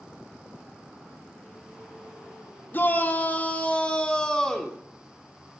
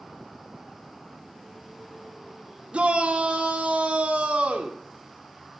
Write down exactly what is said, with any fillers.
Gol!